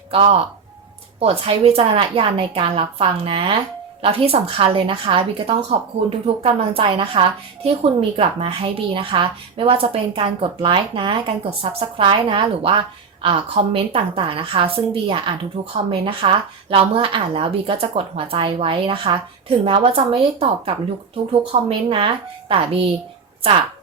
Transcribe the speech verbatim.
ก็โปรดใช้วิจารณญาณในการรับฟังนะแล้วที่สำคัญเลยนะคะบีก็ต้องขอบคุณทุกๆกำลังใจนะคะที่คุณมีกลับมาให้บีนะคะไม่ว่าจะเป็นการกดไลค์นะการกด ซับสไครบ์ นะหรือว่าคอมเมนต์ต่างๆนะคะซึ่งบีอ่านทุกๆคอมเมนต์นะคะแล้วเมื่ออ่านแล้วบีก็จะกดหัวใจไว้นะคะถึงแม้ว่าจะไม่ได้ตอบกลับทุกๆคอมเมนต์นะแต่บีจะ